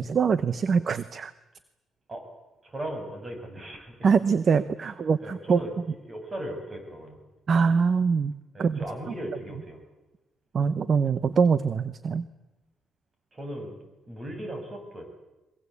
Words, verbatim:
수학을 되게 싫어했거든요. 어, 저랑은 완전히 반대시네요. 아, 진짜요? 뭐, 네, 저는 뭐, 이- 역사를 못하겠더라고요. 아, 네, 그럼, 저 암기를 되게 못해요. 아, 그러면 어떤 거 좋아하세요? 저는 물리랑 수학 좋아해요.